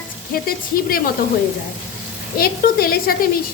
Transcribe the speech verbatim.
খেতে ছিবড়ে মতো হয়ে যায়। একটু তেলের সাথে মিশিয়ে